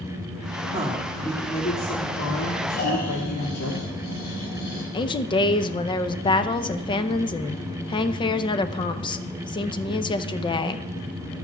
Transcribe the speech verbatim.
Well, you can make it so harm is not breaking the joke. Ancient days when there was battles and famines and hang fairs and other pomps seem to me as yesterday.